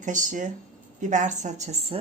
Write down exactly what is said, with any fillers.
kaşığı biber salçası,